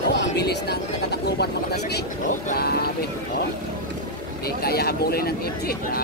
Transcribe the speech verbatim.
Oh, ang bilis ng natatakupan mga kasni. Oh, grabe. Oh. Hindi kaya habulin ng F G.